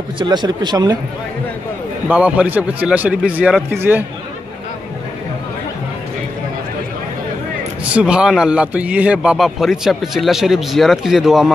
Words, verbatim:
चिल्ला शरीफ के सामने बाबा फरीद साहब की चिल्ला शरीफ भी जियारत कीजिए। सुभान अल्लाह। तो ये है बाबा फरीद साहब के चिल्ला शरीफ, जियारत कीजिए, दुआ